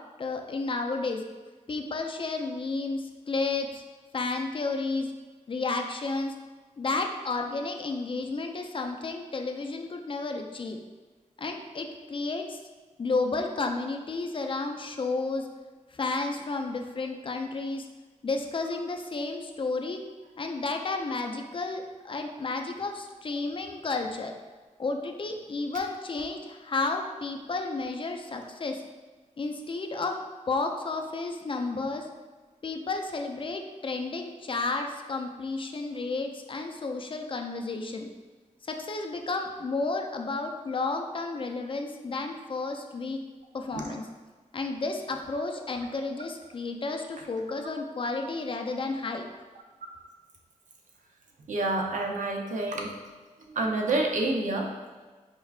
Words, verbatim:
uh, in nowadays. People share memes, clips, fan theories, reactions. That organic engagement is something television could never achieve. And it creates global communities around shows, fans from different countries discussing the same story, and that are magical and magic of streaming culture. O T T even changed how people measure success. Instead of box office numbers, people celebrate trending charts, completion rates, and social conversation. Success become more about long-term relevance than first week performance. And this approach encourages creators to focus on quality rather than hype. Yeah, and I think another area